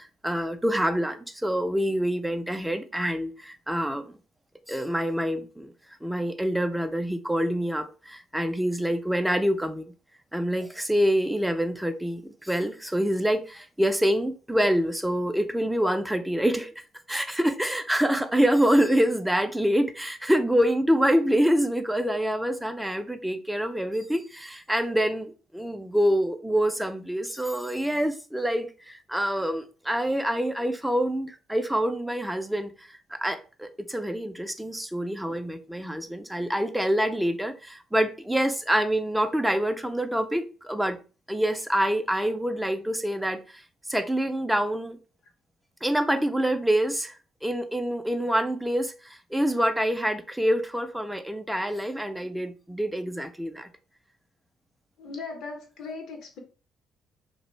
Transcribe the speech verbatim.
uh, to have lunch. So we we went ahead, and um, uh, my my my elder brother, he called me up, and he's like, when are you coming? I'm like, say eleven thirty, twelve. So he's like, you're saying twelve, so it will be one thirty, right? I am always that late going to my place because I have a son. I have to take care of everything and then mm, go go someplace. So yes, like um, I, I I found I found my husband. I, it's a very interesting story how I met my husband. So I'll I'll tell that later. But yes, I mean, not to divert from the topic, but yes, I I would like to say that settling down in a particular place, in in in one place, is what I had craved for for my entire life, and I did did exactly that. Yeah, that's great